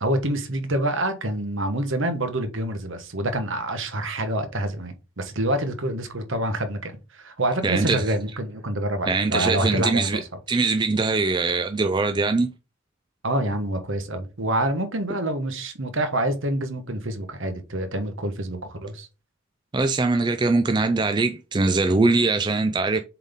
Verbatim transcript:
هو تيم سبيك ده بقى كان معمول زمان برضو للجيمرز بس، وده كان اشهر حاجه وقتها زمان، بس دلوقتي ديسكورد ديسكورد طبعا خد مكانه. هو على فكره يعني لسه انت شغال، ممكن ممكن تجرب يعني عليه انت لو شايف ان هتلعب تيم يعني مع سبيك اصحابك. تيم سبيك ده هيقضي الغرض يعني؟ اه يا عم هو كويس قوي، وعلى ممكن بقى لو مش متاح وعايز تنجز ممكن فيسبوك عادي، ت- تعمل كول فيسبوك وخلاص. خلاص يا عم، انا كده كده ممكن اعدي عليك تنزلهولي، عشان انت عارف